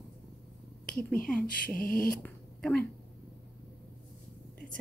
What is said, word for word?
Give me handshake. Come on.